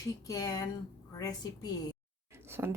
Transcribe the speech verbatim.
chicken recipe. So